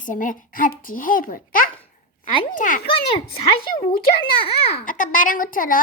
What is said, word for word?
쌤을 같이 해볼까? 아니, 자, 이거는 사십오잖아. 아까 말한 것처럼